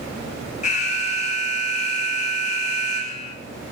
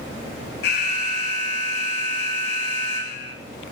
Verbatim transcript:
(no speech)